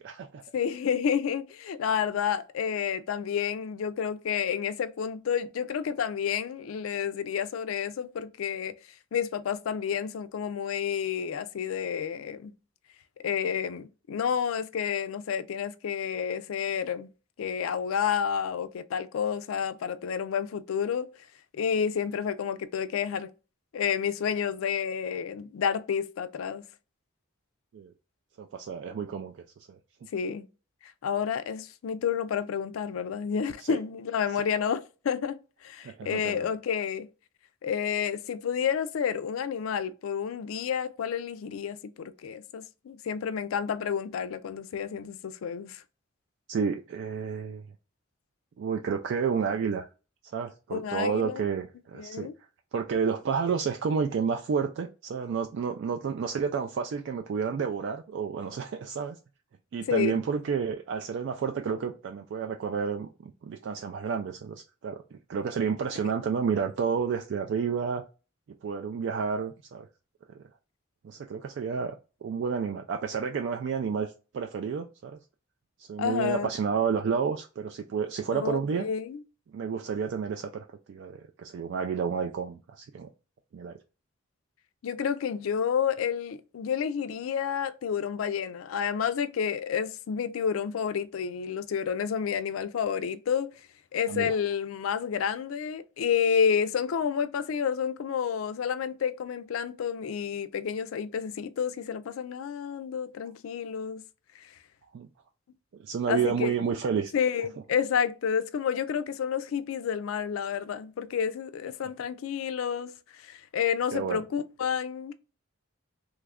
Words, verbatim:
Sí, la verdad, eh, también yo creo que en ese punto, yo creo que también les diría sobre eso porque mis papás también son como muy así de, eh, no, es que, no sé, tienes que ser que abogada o que tal cosa para tener un buen futuro y siempre fue como que tuve que dejar eh, mis sueños de, de artista atrás. Eh, Eso pasa, es muy común que suceda. Sí. Ahora es mi turno para preguntar, ¿verdad? Ya, Sí, la sí, memoria no. no te Eh, ok. preocupes. Eh, si pudiera ser un animal por un día, ¿cuál elegirías y por qué? Estas, siempre me encanta preguntarle cuando estoy haciendo estos juegos. Sí, eh, uy, creo que un águila, ¿sabes? Por ¿Un todo lo águila? que, sí. Ok. Porque de los pájaros es como el que más fuerte, ¿sabes? No, no, no, no sería tan fácil que me pudieran devorar, o bueno, ¿sabes? Y también Sí, porque al ser el más fuerte creo que también puede recorrer distancias más grandes. Entonces, claro, creo que sería impresionante, ¿no? Mirar todo desde arriba y poder viajar, ¿sabes? Eh, no sé, creo que sería un buen animal. A pesar de que no es mi animal preferido, ¿sabes? Soy muy ajá. apasionado de los lobos, pero si, pue- si fuera por un Ok. día, me gustaría tener esa perspectiva de, qué sé yo, un águila o un halcón, así en, en el aire. Yo creo que yo, el, yo elegiría tiburón ballena, además de que es mi tiburón favorito y los tiburones son mi animal favorito, Ah, es mira. el más grande y son como muy pasivos, son como solamente comen plancton y pequeños ahí pececitos y se lo pasan nadando tranquilos. Es una vida Así muy, que muy feliz. sí, exacto. Es como yo creo que son los hippies del mar, la verdad, porque es- están tranquilos, eh, no Qué se bueno. preocupan.